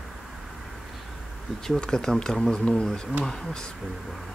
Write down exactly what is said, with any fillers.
И тетка там тормознулась. О, Господи Боже.